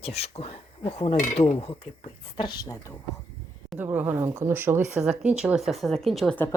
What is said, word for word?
Тяжко. Ох, воно й довго кипить. Страшне довго. Доброго ранку. Ну що, листя закінчилося, все закінчилося.